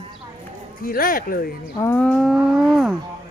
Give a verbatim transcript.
ทีแรกเลยนี่อ๋อ